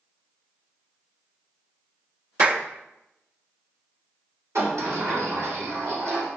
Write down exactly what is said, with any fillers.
(no speech)